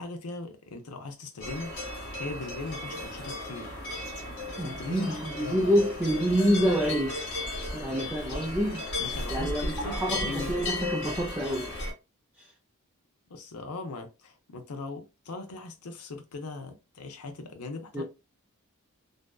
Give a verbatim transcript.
حاجة فيها انت لو عايز تستجم هي بالليل مفيهاش أنشطة كتير. دي دي بص دي ميزة وعيب، يعني فاهم قصدي؟ يعني لما تتحرك هتلاقي نفسك اتبسطت أوي. بس اه ما ما انت لو طالع كده عايز تفصل كده تعيش حياة الأجانب هتبقى